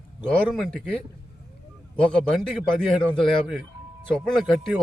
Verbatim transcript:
గవర్నమెంట్కి ఒక బండికి పదిహేడు వందల యాభై చొప్పున కట్టి